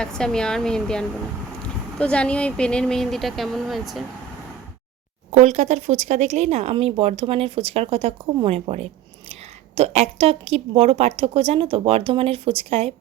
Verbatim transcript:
লাগছে, আমি আর মেহেন্দি আনবো না। তো জানিও এই পেনের মেহেন্দিটা কেমন হয়েছে। কলকাতার ফুচকা দেখলেই না আমি বর্ধমানের ফুচকার কথা খুব মনে পড়ে। তো একটা কি বড় পার্থক্য জানো তো, বর্ধমানের ফুচকায়